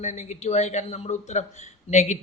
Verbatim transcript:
നെഗറ്റീവായ കാരണം നമ്മുടെ ഉത്തരം നെഗറ്റീവ്